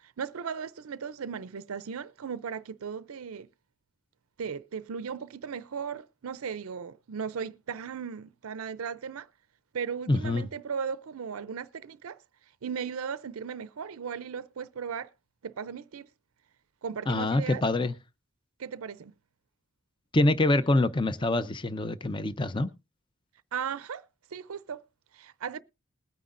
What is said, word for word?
¿No has probado estos métodos de manifestación como para que todo te, te, te fluya un poquito mejor? No sé, digo, no soy tan, tan adentrada al tema, pero Ujú. últimamente he probado como algunas técnicas y me ha ayudado a sentirme mejor. Igual y los puedes probar, te paso mis tips, compartimos Ah, qué ideas. padre. ¿Qué te parece? Tiene que ver con lo que me estabas diciendo de que meditas, ¿no? Ajá, sí, justo. Hace,